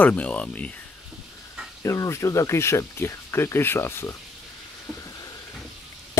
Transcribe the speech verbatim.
armeoami. Eu nu știu dacă e șapte, cred că e șase.